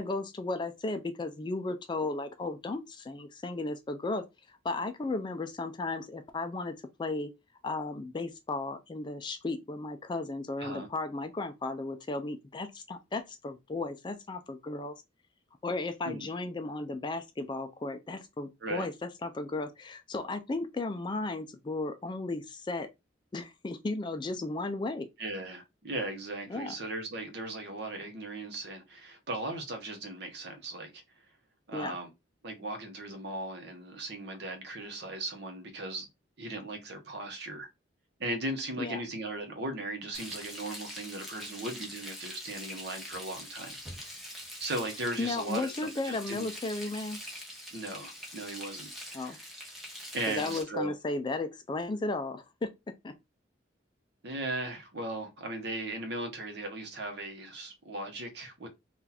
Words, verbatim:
goes to what I said because you were told like, "Oh, don't sing. Singing is for girls." But I can remember sometimes if I wanted to play um, baseball in the street with my cousins or in the Uh-huh. park, my grandfather would tell me, "That's not that's for boys. That's not for girls." Or if I Mhm. joined them on the basketball court, "That's for Right. boys. That's not for girls." So I think their minds were only set, you know, just one way. Yeah. Yeah, exactly. Yeah. So there's like there's like a lot of ignorance and but a lot of stuff just didn't make sense. Like Yeah. um like walking through the mall and seeing my dad criticize someone because he didn't like their posture. And it didn't seem like Yeah. anything out of the ordinary. It just seems like a normal thing that a person would be doing if they're standing in line for a long time. So like there was just a Now, lot of was your stuff that dad a just didn't military man? no, no he wasn't. Oh, because I And was gonna so say that explains it all. yeah, well, I mean they in the military they at least have a s- logic with